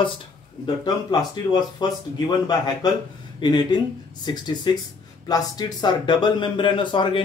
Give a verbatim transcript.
First, the term plastid was first given by Haeckel in eighteen sixty-six. Plastids are double membranous organelles.